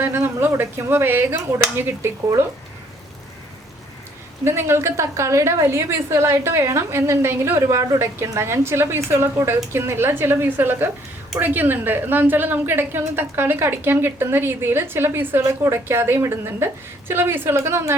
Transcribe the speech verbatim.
തന്നെ നമ്മൾ ഉടയ്ക്കുമ്പോൾ വേഗം ഉടഞ്ഞ് കിട്ടിക്കോളും. പിന്നെ നിങ്ങൾക്ക് തക്കാളിയുടെ വലിയ പീസുകളായിട്ട് വേണം എന്നുണ്ടെങ്കിൽ ഒരുപാട് ഉടയ്ക്കണ്ട. ഞാൻ ചില പീസുകളൊക്കെ ഉടയ്ക്കുന്നില്ല, ചില പീസുകളൊക്കെ ഉടയ്ക്കുന്നുണ്ട്. എന്താണെന്ന് വെച്ചാൽ നമുക്ക് ഇടയ്ക്കൊന്ന് തക്കാളി കടിക്കാൻ കിട്ടുന്ന രീതിയിൽ ചില പീസുകളൊക്കെ ഉടയ്ക്കാതെയും ഇടുന്നുണ്ട്, ചില പീസുകളൊക്കെ നന്നായി